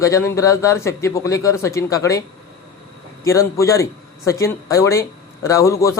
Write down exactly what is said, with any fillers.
गजानन बिराजदार, शक्ती पोकलेकर, सचिन काकडे, किरण पुजारी, सचिन ऐवडे, राहुल गोसा